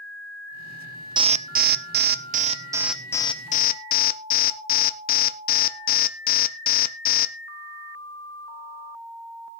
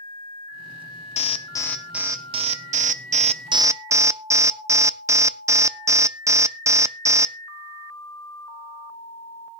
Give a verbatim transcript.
(no speech)